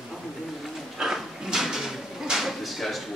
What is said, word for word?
This guy's